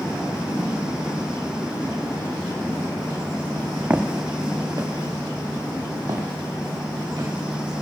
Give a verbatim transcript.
(no speech)